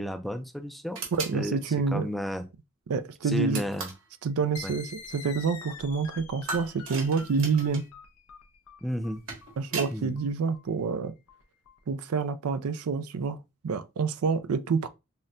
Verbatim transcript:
la bonne solution. Ouais, mais c'est C'est une... comme, euh, mais je te dis, une... je, je te donnais ce- Ouais. ce- cet exemple pour te montrer qu'en soi, c'est une voie qui est divine. Mhm. Un choix qui est Mhm. divin pour, euh, pour faire la part des choses, tu vois. Ben, en soi, le tout,